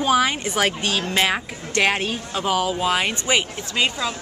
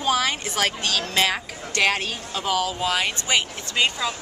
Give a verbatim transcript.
Wine is like the Mac Daddy of all wines. Wait, it's made from